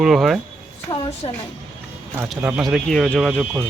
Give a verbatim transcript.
পুরো হয় সমস্যা নাই। আচ্ছা, আপনার সাথে কি যোগাযোগ করবে?